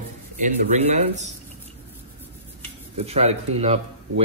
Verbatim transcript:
in the ring lands to try to clean up